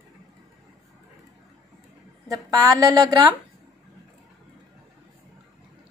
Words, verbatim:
The parallelogram